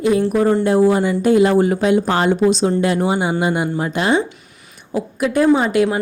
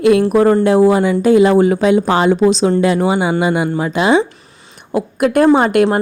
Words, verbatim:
ఏం కూర వండావు అని అంటే ఇలా ఉల్లిపాయలు పాలు పోసి వండాను అని అన్నాను అనమాట. ఒక్కటే మాట ఏమన్నా